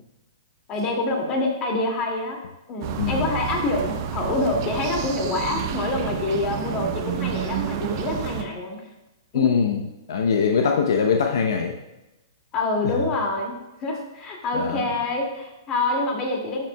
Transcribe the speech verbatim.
Vậy đây cũng là một cái idea hay á. Ừ. Em có thể áp dụng thử được, chị thấy nó cũng hiệu quả. Mỗi lần mà chị uh, mua đồ chị cũng hay vậy lắm, mà chị nghĩ hết hai ngày luôn. Ừ, à, vậy bế tắc của chị là bế tắc hai ngày. Ừ, đúng rồi. Ok. Thôi, nhưng mà bây giờ chị đang